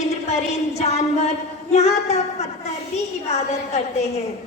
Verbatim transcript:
परिंद जानवर यहाँ तक पत्थर भी इबादत करते हैं।